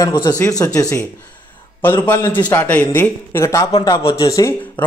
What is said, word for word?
వస్తే సీడ్స్ వచ్చేసి పది రూపాయల నుంచి స్టార్ట్ అయ్యింది. ఇక టాప్ అండ్ టాప్ వచ్చేసి